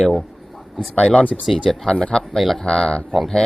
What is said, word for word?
อินสไปรอนสิบสี่ เจ็ดพันนะครับในราคาของแท้